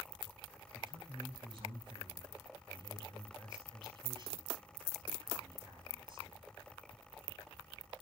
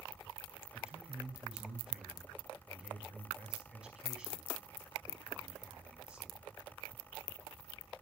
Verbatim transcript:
He turned him to his own family and gave him the best education he had in the city.